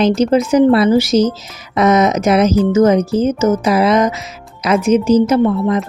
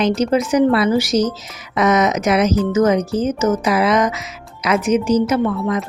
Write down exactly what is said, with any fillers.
ninety percent মানুষই যারা হিন্দু আর কি, তো তারা আজকের দিনটা মহামায়া